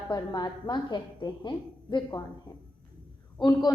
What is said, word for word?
परमात्मा कहते हैं वे कौन हैं? उनको